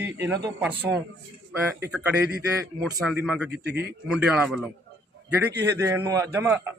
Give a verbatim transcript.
ਇਹਨਾਂ ਤੋਂ ਪਰਸੋਂ ਇੱਕ ਕੜੇ ਦੀ ਤੇ ਮੋਟਰਸਾਈਕਲ ਦੀ ਮੰਗ ਕੀਤੀ ਗਈ ਮੁੰਡਿਆਂ ਵਾਲਾ ਵੱਲੋਂ, ਜਿਹੜੇ ਕਿ ਇਹ ਦੇਣ ਨੂੰ ਜਮਾ